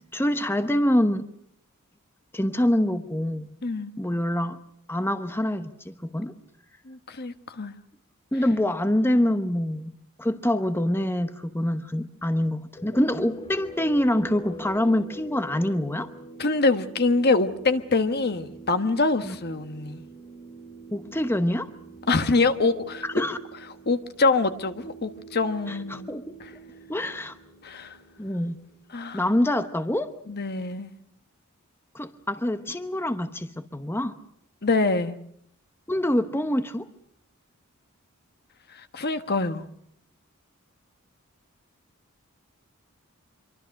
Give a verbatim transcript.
둘이 잘 되면 괜찮은 거고 응. 뭐 연락 안 하고 살아야겠지 그거는? 그니까요. 근데 뭐 안 되면 뭐 그렇다고 너네 그거는 아니, 아닌 것 같은데. 근데 옥땡땡이랑 결국 바람을 핀 건 아닌 거야? 근데 웃긴 게 옥땡땡이 남자였어요, 언니. 옥태견이야? 아니요? 옥, 옥, 옥정 어쩌고? 옥정. 응. 남자였다고? 네. 그, 아, 그 친구랑 같이 있었던 거야? 네. 근데 왜 뻥을 쳐? 그니까요.